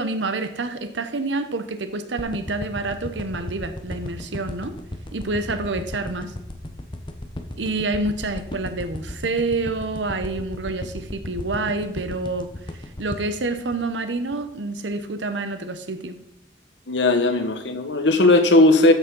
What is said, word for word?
Lo mismo, a ver, está, está genial porque te cuesta la mitad de barato que en Maldivas, la inmersión, ¿no? Y puedes aprovechar más. Y hay muchas escuelas de buceo, hay un rollo así hippie guay, pero lo que es el fondo marino se disfruta más en otro sitio. Ya, ya me imagino. Bueno, yo solo he hecho buceo